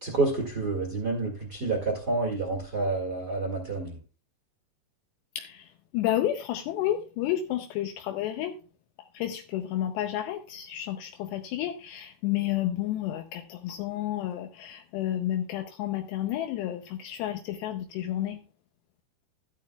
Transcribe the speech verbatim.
C'est quoi ce que tu veux? Vas-y, même le plus petit, il a quatre ans, il est rentré à la, à la maternelle. Bah oui, franchement, oui. Oui, je pense que je travaillerai. Après, si je peux vraiment pas, j'arrête. Je sens que je suis trop fatiguée. Mais euh, bon, euh, quatorze ans, euh, euh, même quatre ans maternelle, euh, enfin, qu'est-ce que tu vas rester faire de tes journées?